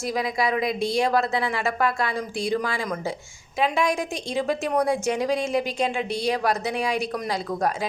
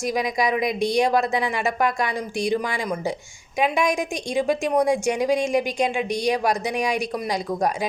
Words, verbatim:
ജീവനക്കാരുടെ D A വർധന നടപ്പാക്കാനും തീരുമാനമുണ്ട്. രണ്ടായിരത്തി ഇരുപത്തിമൂന്ന് ജനുവരിയിൽ ലഭിക്കേണ്ട ഡി എ വർധനയായിരിക്കും നൽകുക.